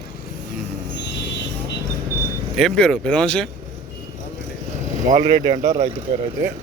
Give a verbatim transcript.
ఏం పేరు పెద్ద మనిషి? బాలరెడ్డి అంటారు రైతు పేరు అయితే.